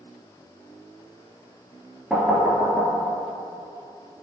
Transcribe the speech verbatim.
(no speech)